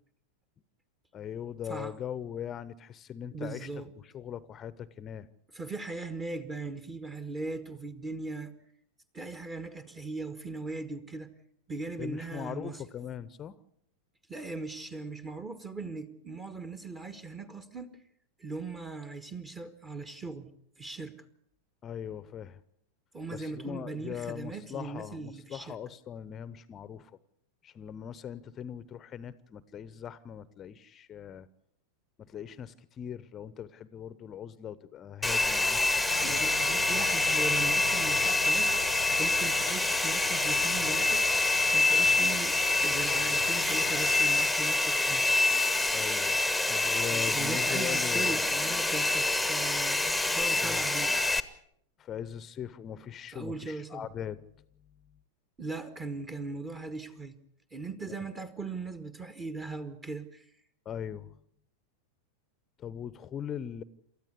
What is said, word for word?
ايوه، ف ده جو يعني تحس ان انت عيشتك بالظبط. وشغلك وحياتك هناك. ففي حياة هناك بقى، يعني في محلات وفي الدنيا، انت اي حاجة هناك هتلاقيها، وفي نوادي وكده، بجانب هي مش انها معروفة مصيف. كمان صح؟ لا، هي مش مش معروفة بسبب ان معظم الناس اللي عايشة هناك اصلا اللي هم عايشين بسبب على الشغل في الشركة. ايوه فاهم. فهم زي بس ما دي تقول ما دي بانيين خدمات للناس مصلحة اللي في مصلحة الشركة. اصلا ان هي مش معروفة، عشان لما مثلا انت تنوي تروح هناك ما تلاقيش زحمة، ما تلاقيش ما تلاقيش ناس كتير، لو انت بتحب برضو العزلة وتبقى هادي مع نفسك كده. بالظبط، دي دي احلى حاجة لما اصلا ينفعك هناك. انت ممكن تعيش مركز لاتنين ولادة، ما تلاقيش فيه غير عائلتين ثلاثة بس اللي معاك في نفس القرية. ايوه. طب يعني دي وبالنسبة حاجة بقى ل... مأساوية. يعني أنا كنت في في شهر سبعة هناك، في عز الصيف ومفيش في أول شهر ومفيش سبعة. أعداد. لا، كان كان الموضوع هادي شوية، لأن أنت زي ما أنت عارف كل الناس بتروح إيه دهب وكده. ايوه. طب ودخول